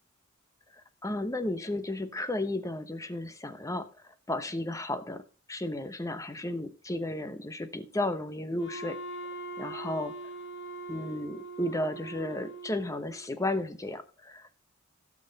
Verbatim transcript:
啊，那你是就是刻意地就是想要保持一个好的睡眠质量，还是你这个人就是比较容易入睡，然后，嗯，你的就是正常的习惯就是这样？